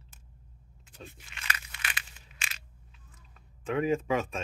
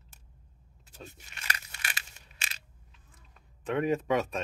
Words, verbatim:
thirtieth birthday.